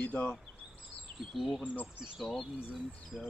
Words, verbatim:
Weder geboren noch gestorben sind, der